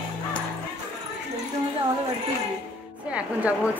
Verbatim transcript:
এখন যাবো